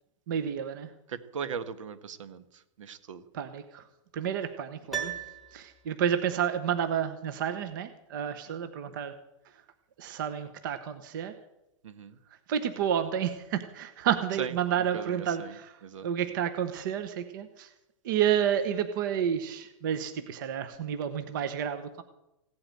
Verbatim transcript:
Meio-dia, né? Que- Qual é que era o teu primeiro pensamento nisto tudo? Pânico. Primeiro era pânico, logo. E depois eu pensava, mandava mensagens, né? Às pessoas a perguntar se sabem o que está a acontecer. Uhum. Foi tipo ontem. ontem Sim, mandaram um a perguntar assim. O que é que está a acontecer, sei o que é. E, uh, e depois. Mas tipo, isso era um nível muito mais grave do que.